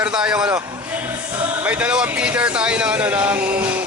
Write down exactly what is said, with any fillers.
Tayo ano. May dalawang feeder tayo ng ano ng